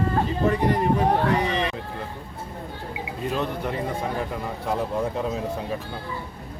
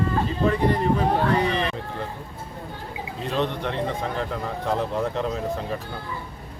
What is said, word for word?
ఇప్పటికీ నేను ఇరవై ముప్పై మిత్రులకు ఈరోజు జరిగిన సంఘటన చాలా బాధాకరమైన సంఘటన.